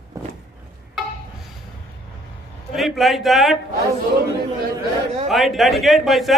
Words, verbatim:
Pledge that I dedicate myself